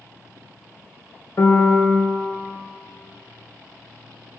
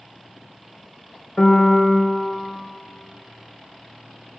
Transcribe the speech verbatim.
(no speech)